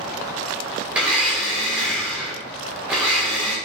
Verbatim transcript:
(no speech)